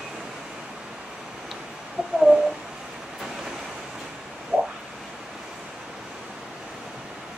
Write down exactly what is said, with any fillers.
Hello.